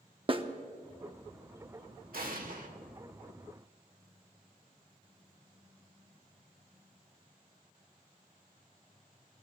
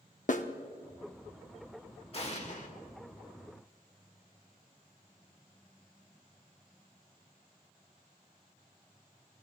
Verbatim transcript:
(no speech)